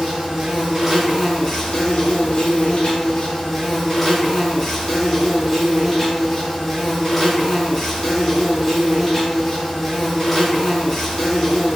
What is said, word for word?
(no speech)